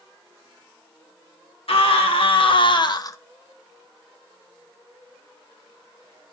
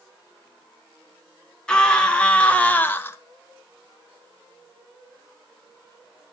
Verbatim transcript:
Ah!